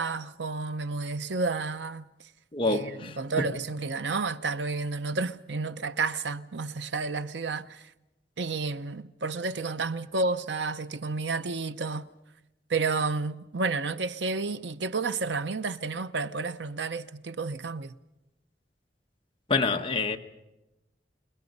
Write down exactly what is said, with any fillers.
trabajo, me mudé de ciudad, Wow. eh, con todo lo que eso implica, ¿no? Estar viviendo en otro, en otra casa más allá de la ciudad. Y mm, por suerte estoy con todas mis cosas, estoy con mi gatito. Pero mm, bueno, ¿no? Qué heavy y qué pocas herramientas tenemos para poder afrontar estos tipos de cambios. Bueno, eh,